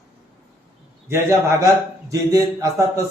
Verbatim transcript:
ज्या ज्या भागात जे जे असतात